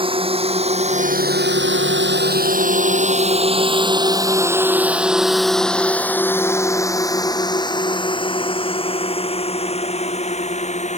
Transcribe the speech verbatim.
(no speech)